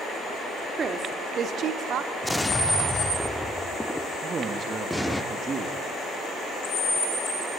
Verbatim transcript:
Chris, his cheeks hot. Everyone is real.